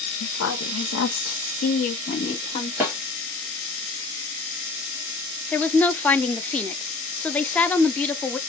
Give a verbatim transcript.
My father has asked to see you when they come. There was no finding the phoenix, so they sat on the beautiful wi-